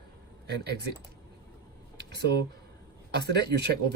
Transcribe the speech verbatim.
and exit. So after that, you check over